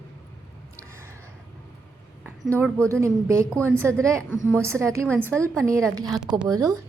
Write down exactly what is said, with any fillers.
ನೋಡ್ಬೋದು. ನಿಮ್ಗೆ ಬೇಕು ಅನ್ಸಿದ್ರೆ ಮೊಸರಾಗಲಿ ಒಂದು ಸ್ವಲ್ಪ ನೀರಾಗಲಿ ಹಾಕ್ಕೋಬೋದು.